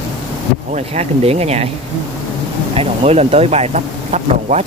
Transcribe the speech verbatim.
Mẫu này khá kinh điển cả nhà. Ấy còn mới lên tới bay tắp tắp đòn quá